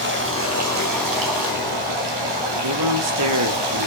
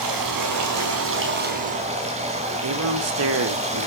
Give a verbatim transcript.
Abraham stared.